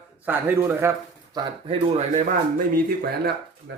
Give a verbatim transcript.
สาดให้ดูหน่อยครับสาดให้ดูหน่อยในบ้านไม่มีที่แขวนแล้ว